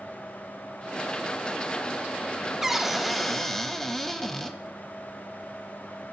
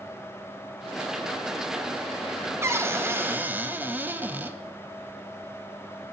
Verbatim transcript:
(no speech)